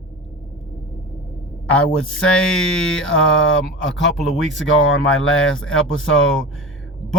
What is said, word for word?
I would say um, a couple of weeks ago on my last episode.